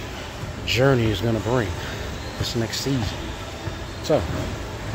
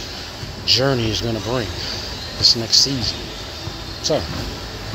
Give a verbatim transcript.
journey is going to bring this next season. So